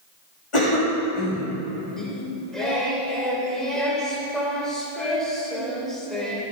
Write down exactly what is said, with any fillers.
They appear from space and stay.